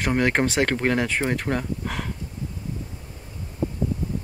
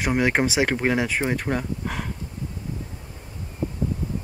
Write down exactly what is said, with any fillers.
Je dormirai comme ça avec le bruit de la nature et tout là.